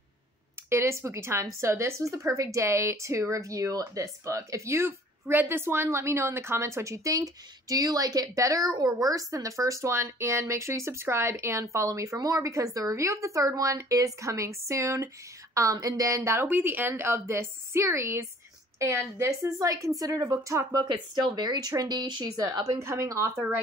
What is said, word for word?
it is spooky time, so this was the perfect day to review this book. If you've read this one, let me know in the comments what you think. Do you like it better or worse than the first one? And make sure you subscribe and follow me for more, because the review of the third one is coming soon. Um, and then that'll be the end of this series. And this is like considered a book talk book. It's still very trendy. She's an up-and-coming author right